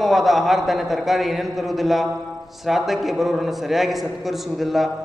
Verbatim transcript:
ಆಹಾರ ಧಾನ್ಯ ತರಕಾರಿ ಏನೇನು ತರುವುದಿಲ್ಲ, ಶ್ರಾದ್ದಕ್ಕೆ ಬರುವವರನ್ನು ಸರಿಯಾಗಿ ಸತ್ಕರಿಸುವುದಿಲ್ಲ,